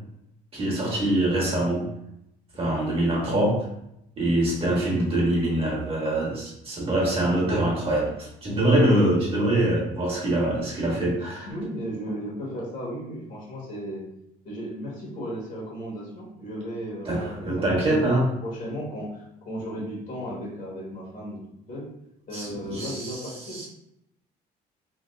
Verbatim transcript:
qui est sorti récemment, enfin en deux mille vingt-trois. Et c'était un film de Denis Villeneuve. Euh, c'est- bref, c'est un auteur incroyable. Tu devrais le, tu devrais euh, voir ce qu'il a, ce qu'il a fait. Oui, ben, je, je peux faire ça, oui, oui, franchement, c'est... j'ai- Merci pour les- ces recommandations. Je vais euh, regarder ça T'inquiète, hein. prochainement quand, quand j'aurai du temps avec, avec ma femme ou tout seul. Euh, là, je dois partir.